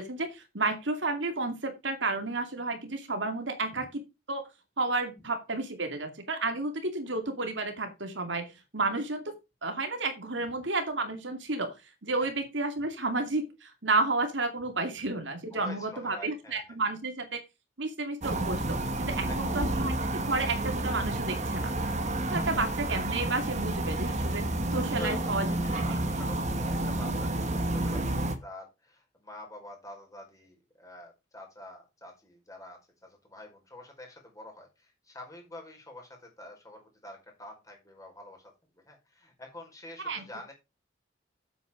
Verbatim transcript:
বলেছেন যে মাইক্রো ফ্যামিলির কনসেপ্টটার কারণে আসলে হয় কি যে সবার মধ্যে একাকিত্ব হওয়ার ভাবটা বেশি বেড়ে যাচ্ছে। কারণ আগে হতো কি যে যৌথ পরিবারে থাকতো সবাই। মানুষজন তো আ হয় না যে এক ঘরের মধ্যেই এত মানুষজন ছিল যে ওই ব্যক্তির আসলে সামাজিক না হওয়া ছাড়া কোন উপায় ছিল না। সে উপায় ছিল না। জন্মগতভাবেই রাইট, আসলে রাইট, একটা রাইট। মানুষের সাথে মিশতে, মিশতে অভ্যস্ত। কিন্তু এখন তো আসলে হয় না যে ঘরে একটা দুটা মানুষও দেখছে না। তো একটা বাচ্চা কেমনেই বা সে বুঝবে যে আসলে তো সোশ্যালাইজ হওয়া যেতে একটা দেয়। মানুষ যখন একটা বাচ্চা যখন ছোট থাকে তার মা-বাবা, দাদা-দাদি, অ্যা চাচা, চাচী যারা আছে, চাচাতো ভাই-বোন সবার সাথে একসাথে বড় হয়। স্বাভাবিকভাবেই সবার সাথে তা সবার প্রতি তার একটা টান থাকবে বা ভালোবাসা থাকবে, হ্যাঁ? এখন সে হ্যাঁ, শুধু একদম। জানে